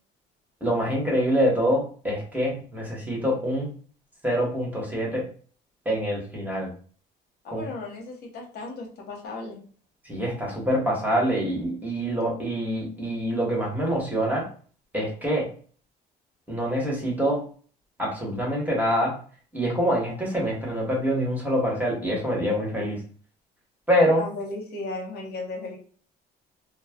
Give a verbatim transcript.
Lo más increíble de todo es que necesito un cero punto siete en el final. Ah, pero Con, no necesitas tanto, está pasable. sí, está súper pasable y, y, lo, y, y lo que más me emociona es que no necesito absolutamente nada y es como en este semestre no he perdido ni un solo parcial y eso me tiene muy feliz. Ah, Pero felicidades, María, de feliz.